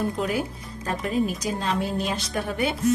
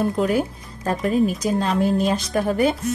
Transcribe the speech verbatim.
করে তারপরে নিচে নামিয়ে নিয়ে আসতে হবে।